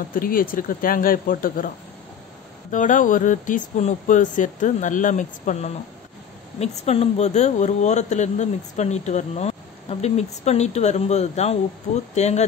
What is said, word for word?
துருவி வச்சிருக்கிற தேங்காய் போட்டுக்கிறோம். அதோட ஒரு டீஸ்பூன் உப்பு சேர்த்து நல்லா மிக்ஸ் பண்ணணும். மிக்ஸ் பண்ணும்போது ஒரு ஓரத்துலேருந்து மிக்ஸ் பண்ணிட்டு வரணும். அப்படி மிக்ஸ் பண்ணிட்டு வரும்போது தான் உப்பு தேங்காய்